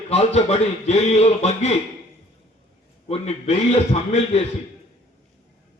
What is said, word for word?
కాల్చబడి జైలులో మగ్గి కొన్ని వేల సమ్మెలు చేసి